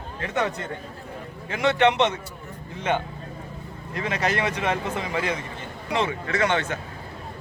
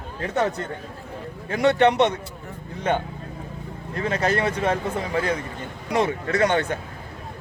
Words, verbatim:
എടുത്താ വെച്ചേര് എണ്ണൂറ്റമ്പത് ഇല്ല. നീ പിന്നെ കയ്യും വെച്ചിട്ട് അല്പസമയം മര്യാദ എണ്ണൂറ് എടുക്കണ പൈസ.